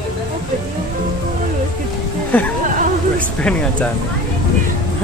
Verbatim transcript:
Wes pen ngancane.